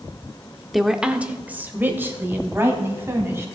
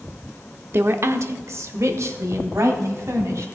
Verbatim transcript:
They were attics, richly and brightly furnished.